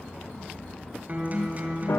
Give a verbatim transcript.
(no speech)